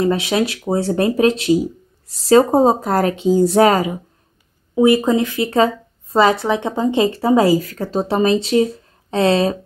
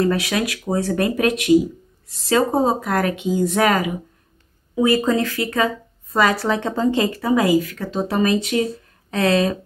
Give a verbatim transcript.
Tem bastante coisa, bem pretinho. Se eu colocar aqui em zero, o ícone fica flat like a pancake também. Fica totalmente é,